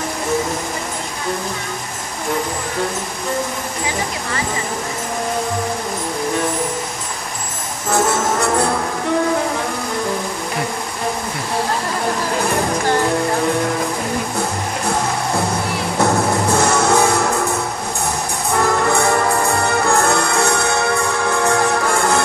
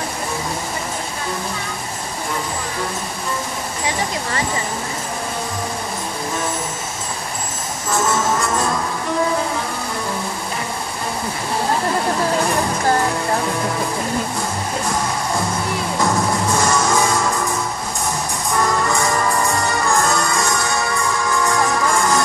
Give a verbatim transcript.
Siento que pasa.